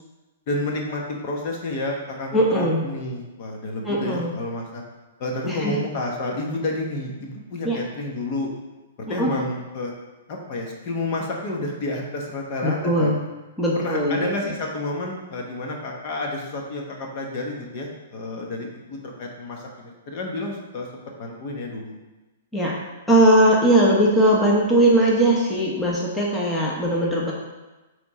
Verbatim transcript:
dan menikmati prosesnya ya, Kakak nge-prep Mhm. nih. Wah, dalam juga ya Mhm. kalau masak. Eee, tapi ngomong-ngomong Kak, soal Ibu tadi nih, Ibu punya Iya. catering dulu, berarti Mhm. emang, eee, apa ya, skill memasaknya udah di atas rata-rata nih. Betul, Pernah betul. ada nggak sih satu momen, eee, di mana Kakak ada sesuatu yang Kakak pelajari gitu ya, eee, dari Ibu terkait memasak ini? Tadi kan bilang, eee, sempet bantuin ya dulu. Iya, eee, iya lebih ke bantuin aja sih, maksudnya kayak bener-bener bet